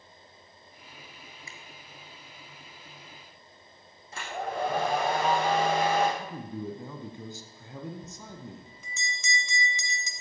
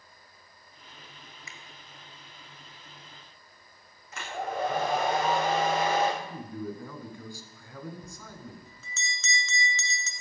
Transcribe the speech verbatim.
I can do it now because I have it inside me.